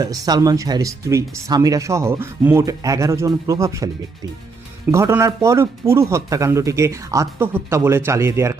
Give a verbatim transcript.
সালমান শাহের স্ত্রী সামিরা সহ মোট এগারো জন প্রভাবশালী ব্যক্তি। ঘটনার পর পুরো হত্যাকাণ্ডটিকে আত্মহত্যা বলে চালিয়ে দেওয়ার